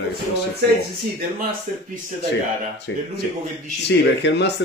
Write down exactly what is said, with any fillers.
Secondo il senso sì, del masterpiece da sì, gara, sì, dell'unico sì. che dici sì, perché il master